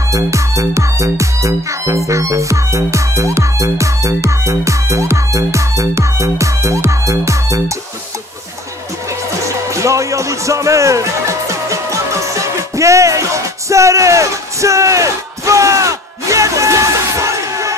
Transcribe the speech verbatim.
No i odliczamy. Pięć, cztery, trzy, dwa, jeden.